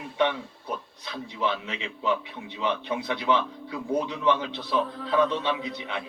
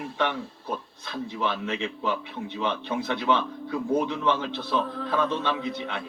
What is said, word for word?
땅 곧 산지와 내겝과 평지와 경사지와 그 모든 왕을 쳐서 하나도 남기지 아니하고